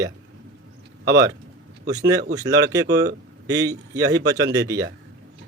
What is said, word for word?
और उसने उस लड़के को भी यही वचन दे दिया